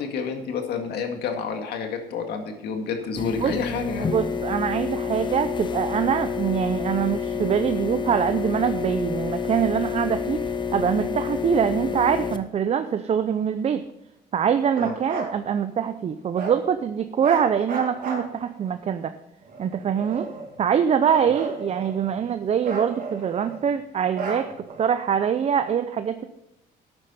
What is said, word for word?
عندِك يا بنتي مثلًا من أيام الجامعة والّا حاجة جات تقعد عندِك يوم، جات تزورِك، بُص أي حاجة يعني. بُص أنا عايزة حاجة تبقى أنا يعني أنا مش في بالي ضيوف على قد ما أنا في بالي إن المكان اللي أنا قاعدة فيه أبقى مرتاحة فيه، لإن أنت عارف أنا freelancer شغلي من البيت، فعايزة آه. المكان أبقى مرتاحة فيه، فباضبّط الديكور على إن أنا أكون مرتاحة في المكان ده، أنت فاهمني؟ فعايزة بقى إيه، يعني بما إنك زيي برضه freelancer عايزاك تقترح عليَّ إيه الحاجات